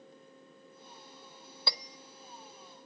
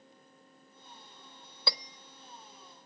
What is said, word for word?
(no speech)